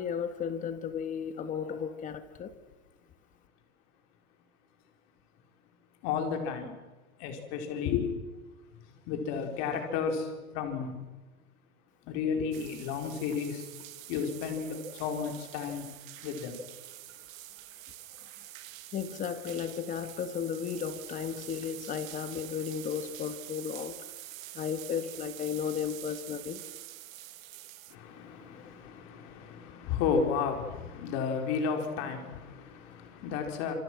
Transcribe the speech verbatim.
you ever felt that the way about a book character? All the time, especially with the characters from really long series. You spend so much time with them. Exactly like the characters in the Wheel of Time series. I have been reading those for so long. I felt like I know them personally. Oh wow, the Wheel of Time. That's a